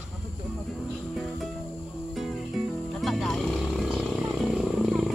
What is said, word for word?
Dapat dahil.